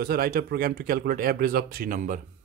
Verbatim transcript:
So write a program to calculate average of three number.